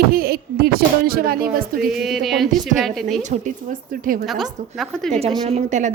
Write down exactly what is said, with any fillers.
ही एक दीडशे दोनशे वाली वस्तू घेतली तर कोणतीच ठेवत नाही, छोटीच वस्तू ठेवत असतो. त्याच्यामुळे मग त्याला